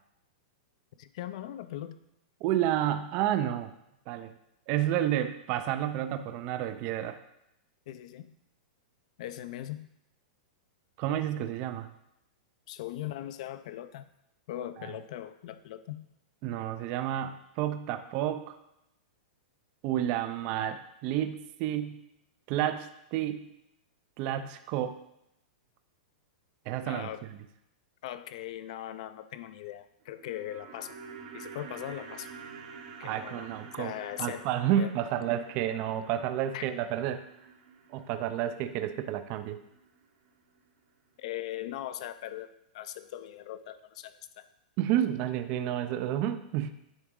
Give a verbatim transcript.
Así se llama, ¿no? La pelota. Ula, ah, no, dale. Es el de pasar la pelota por un aro de piedra. Sí, sí, sí. Ese mismo. ¿Cómo dices que se llama? Según yo nada más se llama pelota. Juego de pelota o la pelota. No, se llama Pok Tapok Ulamalitsi Tlachti Tlachko. Esas son las Ah, opciones. ok, no, no, no tengo ni idea. Creo que la paso. Y si puede pasar, la paso. Que Ah, no, no. O con, con sea, pa- se- pa- ya. pasarla es que no, pasarla es que la perdes. O pasarla es que quieres que te la cambie. Eh, no, o sea, perder. Acepto mi derrota, al menos en esta. Dale, sí, no, eso.